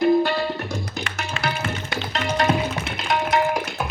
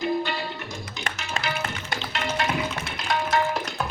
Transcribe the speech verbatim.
(no speech)